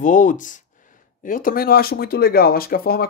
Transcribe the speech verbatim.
volts, eu também não acho muito legal. Acho que a forma